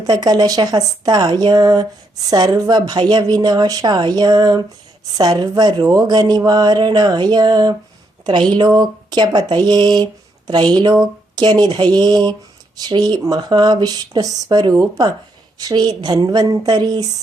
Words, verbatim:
कलशहस्ताय सर्वभयविनाशाय सर्वरोगनिवारणाय त्रैलोक्यपतये त्रैलोक्यनिधये Shri महाविष्णुस्वरूप Shri Dhanvantari